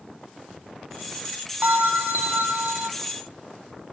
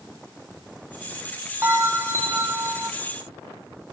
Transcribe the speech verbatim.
(no speech)